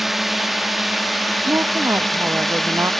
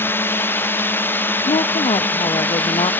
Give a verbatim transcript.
More can I, however, do not